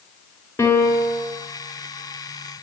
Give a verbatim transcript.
(no speech)